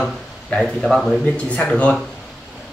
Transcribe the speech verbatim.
đấy thì các bạn mới biết chính xác được thôi.